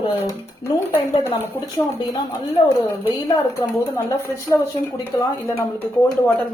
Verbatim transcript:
Noon டைம்ல இதை நம்ம குடிச்சோம் அப்படின்னா நல்ல ஒரு வெயிலா இருக்கிற போது நல்லா ஃப்ரிட்ஜ்ல வச்சும் குடிக்கலாம். இல்லை நம்மளுக்கு கோல்டு வாட்டர்